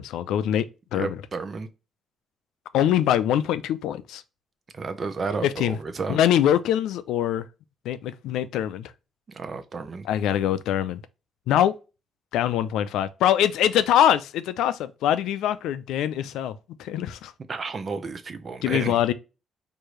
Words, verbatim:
So I'll go with Nate Thurmond. Thurmond. Only by one point two points. And that does add up. fifteen. Overtime. Lenny Wilkins or Nate Nate Thurmond? Uh, Thurmond. I gotta go with Thurmond. No. Down one point five. Bro, it's it's a toss. It's a toss-up. Vlade Divac or Dan Issel? Dan Issel. I don't know these people. Give man. me Vlade.